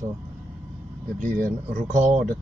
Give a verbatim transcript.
Så det blir en rokad